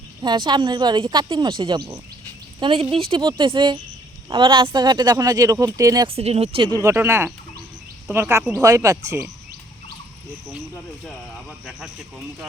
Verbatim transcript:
হ্যাঁ সামনের বার এই যে কার্তিক মাসে যাব, কারণ এই যে বৃষ্টি পড়তেছে, আবার রাস্তাঘাটে দেখো না যেরকম ট্রেন অ্যাক্সিডেন্ট হচ্ছে, দুর্ঘটনা, তোমার কাকু ভয় পাচ্ছে।